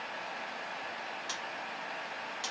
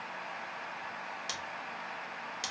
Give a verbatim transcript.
(no speech)